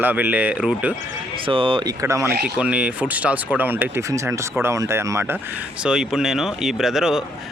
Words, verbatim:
అలా వెళ్ళే route. So ఇక్కడ మనకి కొన్ని ఫుడ్ స్టాల్స్ కూడా ఉంటాయి, టిఫిన్ సెంటర్స్ కూడా ఉంటాయి అన్నమాట. సో ఇప్పుడు నేను ఈ బ్రదరు